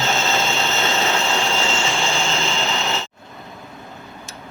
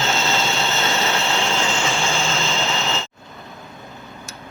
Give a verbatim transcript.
(no speech)